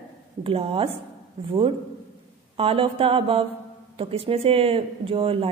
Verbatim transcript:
Glass, would, all of the above. तो किसमें से जो